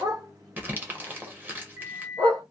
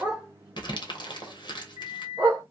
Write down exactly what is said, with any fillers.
(no speech)